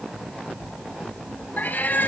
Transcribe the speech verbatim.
(no speech)